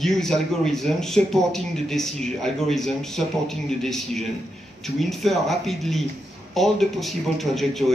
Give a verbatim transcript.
use algorithms supporting the decision, algorithms supporting the decision to infer rapidly all the possible trajectories